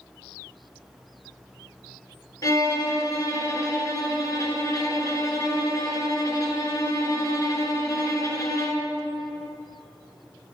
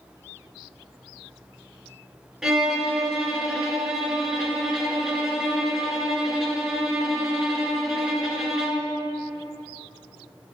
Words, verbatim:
(no speech)